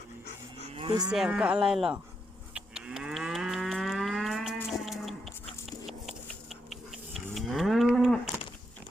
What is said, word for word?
พี่แซวก็อะไรหรอ